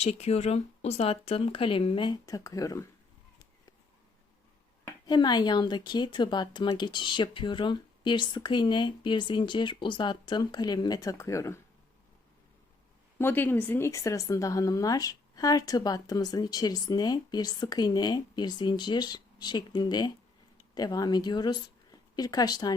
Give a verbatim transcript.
çekiyorum, uzattım, kalemime takıyorum. Hemen yandaki tığ battıma geçiş yapıyorum. Bir sık iğne, bir zincir, uzattım, kalemime takıyorum. Modelimizin ilk sırasında hanımlar, her tığ battığımızın içerisine bir sık iğne, bir zincir şeklinde devam ediyoruz. Birkaç tane